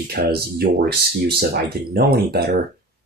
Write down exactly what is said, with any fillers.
because your excuse of I didn't know any better